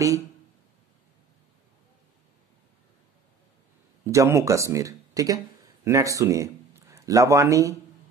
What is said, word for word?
जम्मू कश्मीर। ठीक है, नेक्स्ट सुनिए, लवानी